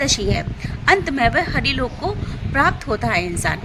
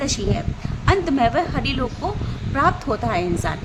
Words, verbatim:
तशी है। अंत में वह हरिलोक को प्राप्त होता है इंसान।